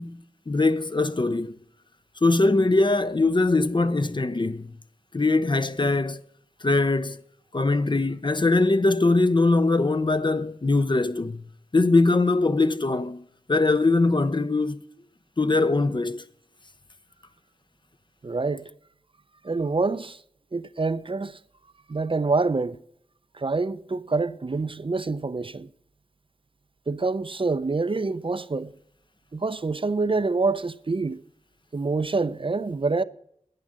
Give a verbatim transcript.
breaks a story. Social media users respond instantly, create hashtags, threads, commentary, and suddenly the story is no longer owned by the news resto. This becomes a public storm where everyone contributes to their own twist. Right. And once it enters that environment, trying to correct mis- misinformation becomes uh, nearly impossible because social media rewards speed, emotion, and variety.